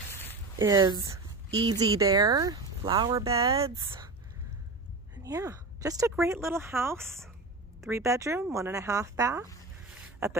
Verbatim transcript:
is Easy Dare, flower beds. And yeah, just a great little house. Three bedroom, one and a half bath up in